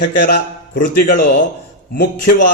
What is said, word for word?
ಕೃತಿಗಳು ಮುಖ್ಯವಾಗಿ